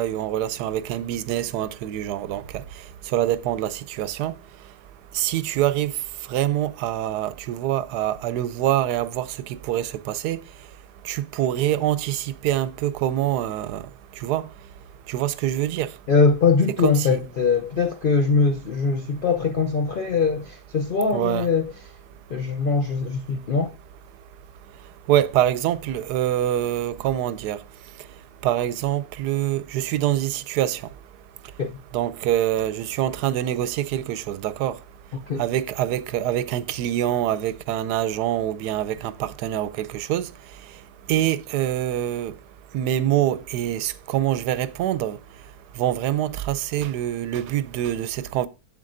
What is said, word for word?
ou en relation avec un business ou un truc du genre. Donc, cela dépend de la situation. Si tu arrives vraiment à, tu vois, à, à le voir et à voir ce qui pourrait se passer, tu pourrais anticiper un peu comment, euh, tu vois, tu vois ce que je veux dire. Euh, pas du C'est tout comme en si, fait. Euh, peut-être que je me je suis pas très concentré euh, ce soir, mais ouais, euh, je, non, je, je suis non. ouais, par exemple, euh, comment dire, par exemple, euh, je suis dans une situation, Ok, donc euh, je suis en train de négocier quelque chose, d'accord? ok, Avec, avec, avec un client, avec un agent ou bien avec un partenaire ou quelque chose. Et euh, mes mots et ce- comment je vais répondre vont vraiment tracer le, le but de, de cette conversation.